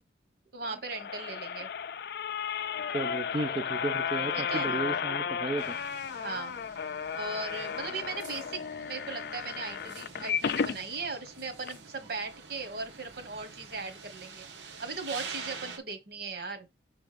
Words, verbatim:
तो वहां पे रेंटल ले लेंगे। चलो ठीक है ठीक है, फिर तो यार है काफी ना। बढ़िया, जैसे हमें पता है तो। हाँ। और मतलब ये मैंने बेसिक, मेरे को लगता है मैंने आइटनरी आइटनरी बनाई है, और इसमें अपन अब सब बैठ के और फिर अपन और चीजें ऐड कर लेंगे। अभी तो बहुत चीजें अपन को देखनी है यार।